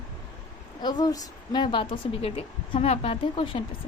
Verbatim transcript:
वो मैं बातों से बिगड़ गई। हमें अपनाते हैं क्वेश्चन पे से।